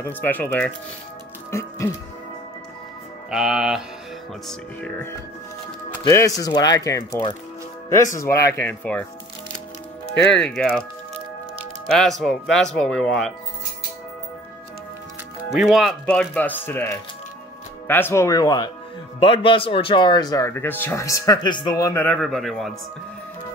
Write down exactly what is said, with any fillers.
Nothing special there. uh, let's see here. This is what I came for. This is what I came for. Here you go. That's what that's what we want. We want Bug Bus today. That's what we want. Bug Bus or Charizard, because Charizard is the one that everybody wants.